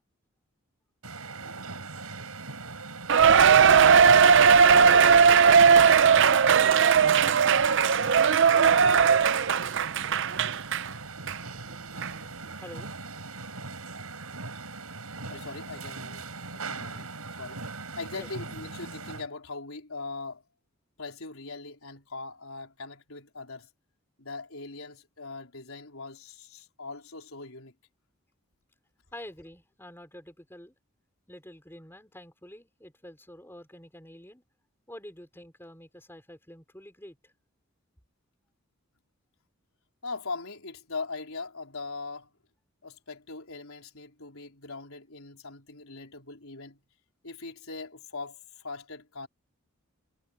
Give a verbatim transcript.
Sorry, I can. Sorry. Exactly, it makes you thinking about how we uh, perceive really and co- uh, connect with others. The aliens' uh, design was also so unique. I agree. I'm not your typical little green man. Thankfully, it felt so organic and alien. What did you think uh, make a sci-fi film truly great? Uh, for me, it's the idea of the perspective elements need to be grounded in something relatable, even if it's a far faster